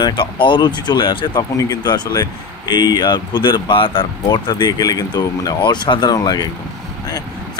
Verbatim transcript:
একটা অরুচি চলে আসে, তখনই কিন্তু আসলে এই খুদের ভাত আর ভর্তা দিয়ে খেলে কিন্তু মানে অসাধারণ লাগে একদম। হ্যাঁ,